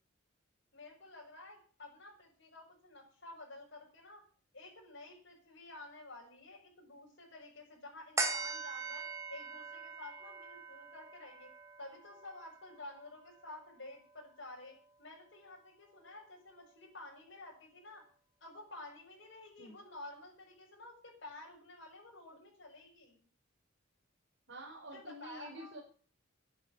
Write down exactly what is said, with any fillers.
मेरे को लग रहा है अब ना पृथ्वी का कुछ नक्शा बदल करके ना एक नई पृथ्वी आने वाली है, एक दूसरे तरीके से, जहाँ इंसान जानवर एक दूसरे के साथ ना मिलजुल करके रहेंगे। तभी तो सब आजकल जानवरों के साथ डेट पर जा रहे। मैंने तो यहाँ तक ये सुना है, जैसे मछली पानी में रहती थी ना, अब वो पानी में नहीं रहेगी, वो नॉर्मल तरीके से ना उसके पैर उगने वाले, वो रोड में चलेगी। हाँ, और तुमने बताया ये भी था।